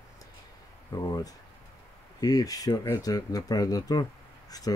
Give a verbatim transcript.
Вот. И все это направлено на то, что